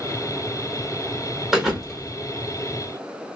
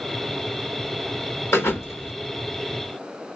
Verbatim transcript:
(no speech)